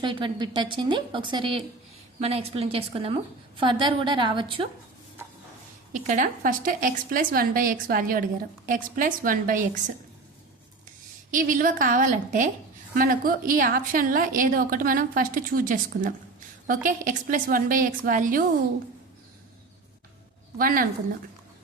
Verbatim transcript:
ఇటువంటి బిట్ వచ్చింది. ఒకసారి మనం ఎక్స్ప్లెయిన్ చేసుకుందాము. ఫర్దర్ కూడా రావచ్చు. ఇక్కడ first X plus one by X value అడిగారు. X plus one by X ఈ విలువ కావాలంటే మనకు ఈ ఆప్షన్లో ఏదో ఒకటి మనం ఫస్ట్ చూజ్ చేసుకుందాం. Okay, X plus one by X value one అనుకుందాం.